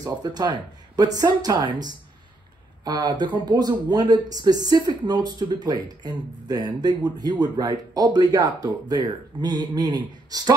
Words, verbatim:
of the time. But sometimes uh, the composer wanted specific notes to be played, and then they would he would write obbligato there, me, meaning stop.